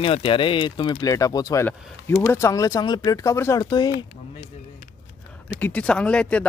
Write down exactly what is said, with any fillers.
होते. अरे तुम्ही प्लेटा पोचवायला एवढं चांगलं चांगलं प्लेट का बरं चढतोय? अरे किती चांगले आहेत ते.